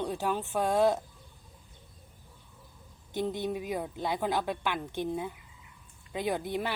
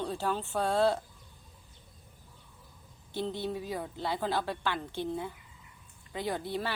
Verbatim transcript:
อืดท้องเฟ้อกินดีมีประโยชน์หลายคนเอาไปปั่นกินนะประโยชน์ดีมาก